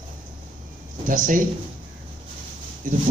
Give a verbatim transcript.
Dashain